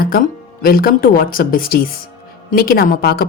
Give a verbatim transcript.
வணக்கம், welcome to WhatsApp besties. இன்னைக்கு நாம பார்க்க